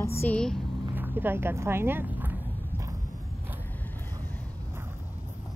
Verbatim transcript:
Let's see if I can find it.